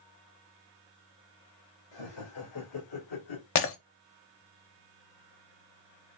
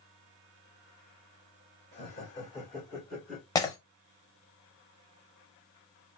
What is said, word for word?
(no speech)